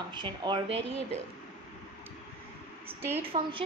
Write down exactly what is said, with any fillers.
function or variable. State function